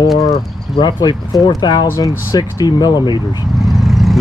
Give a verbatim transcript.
or roughly four thousand sixty millimeters.